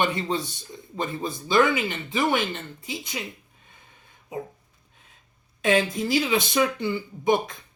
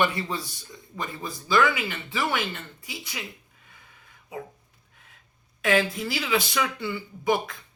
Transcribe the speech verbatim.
what he was what he was learning and doing and teaching, or, and he needed a certain book